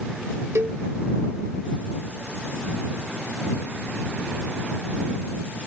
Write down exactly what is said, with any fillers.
(no speech)